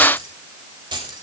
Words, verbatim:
(no speech)